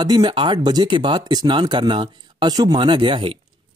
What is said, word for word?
नदी में आठ बजे के बाद स्नान करना अशुभ माना गया है।